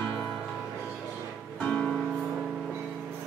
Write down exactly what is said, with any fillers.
(no speech)